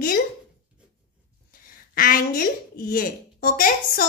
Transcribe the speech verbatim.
angle A. Okay, so